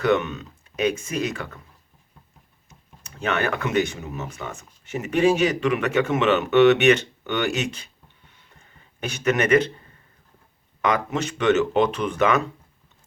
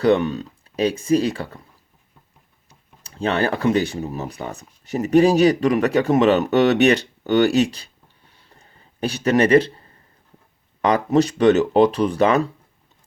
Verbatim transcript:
akım eksi ilk akım. Yani akım değişimini bulmamız lazım. Şimdi birinci durumdaki akım bulalım. I bir, I ilk eşittir nedir? altmış bölü otuzdan